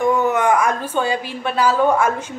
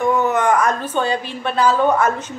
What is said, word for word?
तो आलू सोयाबीन बना लो, आलू